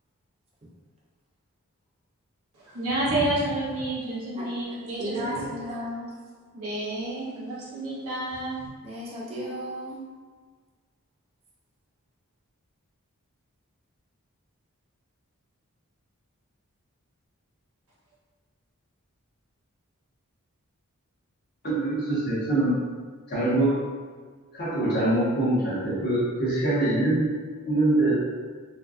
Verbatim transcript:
안녕하세요, 정우님, 준수님. 안녕하세요. 네, 반갑습니다. 네, 저도요. 있었어요. 저는 잘못, 카톡을 잘못 보면 저한테 그, 그 시간이 있는, 있는데